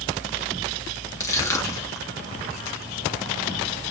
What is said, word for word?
(no speech)